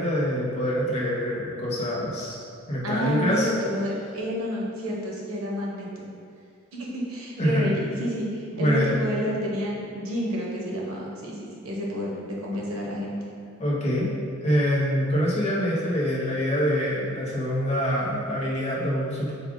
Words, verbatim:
de poder hacer cosas Ah, sí, mecánicas. poder. Eh, no, no, cierto, eso ya era Magneto. Rebelde, sí, sí. Ese es el Bueno, poder que tenía Jean, creo que se llamaba. Sí, sí, sí. Ese poder de convencer a la gente. ok. En- con eso ya me diste la idea de la segunda habilidad o